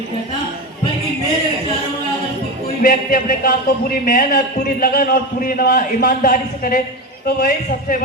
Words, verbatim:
बल्कि मेरे विचारों में अगर कोई व्यक्ति अपने काम को पूरी मेहनत, पूरी लगन और पूरी ईमानदारी से करे तो वही सबसे